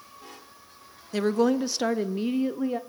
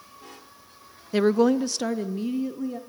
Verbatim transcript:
They were going to start immediately